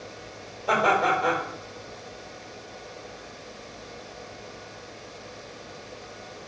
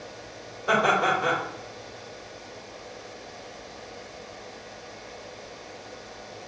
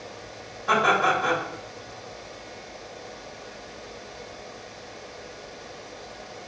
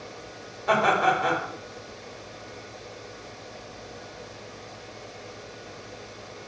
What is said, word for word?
(no speech)